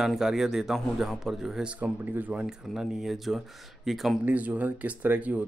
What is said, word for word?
जानकारियाँ देता हूँ जहाँ पर जो है इस कंपनी को ज्वाइन करना नहीं है। जो ये कंपनीज जो है किस तरह की होती